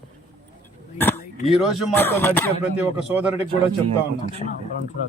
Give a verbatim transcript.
ఈ రోజు మాతో నడిచే ప్రతి ఒక్క సోదరుడికి కూడా చెప్తా ఉన్నాం,